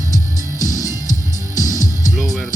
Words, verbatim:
blower